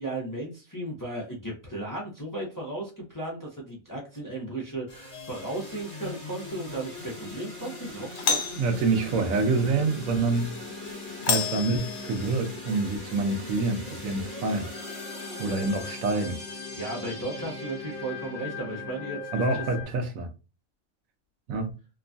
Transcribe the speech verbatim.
Ja, im Mainstream war geplant, so weit vorausgeplant, dass er die Aktieneinbrüche voraussehen konnte und damit spekulieren konnte. Doch. Er hat sie nicht vorhergesehen, sondern er hat damit gewirkt, um sie zu manipulieren, dass sie nicht fallen oder eben auch steigen. Ja, bei Dodge hast du natürlich vollkommen recht, aber ich meine jetzt... Aber auch bei Tesla. Ja.